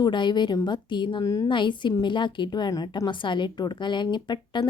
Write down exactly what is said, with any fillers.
ചൂടായി വരുമ്പോൾ തീ നന്നായി സിമ്മിലാക്കിയിട്ട് വേണം കേട്ടോ മസാല ഇട്ട് കൊടുക്കുക, അല്ലെങ്കിൽ പെട്ടെന്ന്